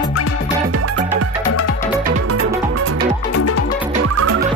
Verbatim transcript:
(no speech)